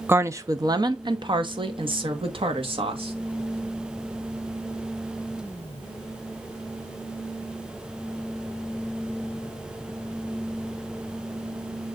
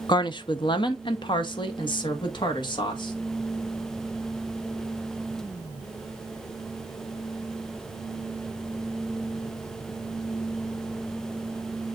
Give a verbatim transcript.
Garnish with lemon and parsley and serve with tartar sauce.